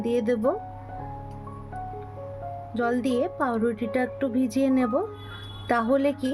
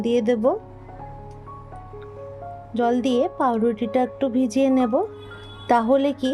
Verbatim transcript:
দিয়ে দেব। জল দিয়ে পাউরুটিটা একটু ভিজিয়ে নেব, তাহলে কি